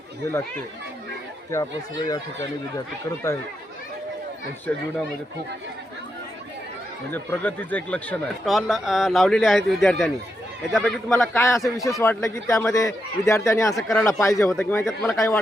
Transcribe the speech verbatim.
हे लागते ते आपण सगळे या ठिकाणी विद्यार्थी करत आहेत. त्यांच्या जीवनामध्ये खूप म्हणजे प्रगतीचं एक लक्षण आहे. स्टॉल लावलेले आहेत विद्यार्थ्यांनी, याच्यापैकी तुम्हाला काय असं विशेष वाटलं की त्यामध्ये विद्यार्थ्यांनी असं करायला पाहिजे होतं किंवा याच्यात तुम्हाला काय वाटतं?